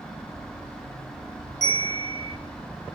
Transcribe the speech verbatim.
(no speech)